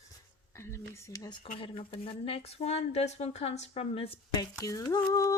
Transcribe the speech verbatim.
And let me see, let's go ahead and open the next one. This one comes from Miss Becky Long.